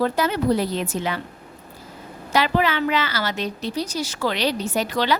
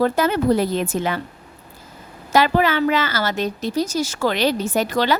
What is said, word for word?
করতে আমি ভুলে গিয়েছিলাম। তারপর আমরা আমাদের টিফিন শেষ করে ডিসাইড করলাম